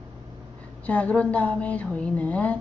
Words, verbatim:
자, 그런 다음에 저희는